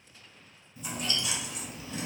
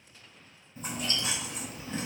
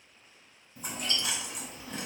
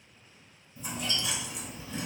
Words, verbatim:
(no speech)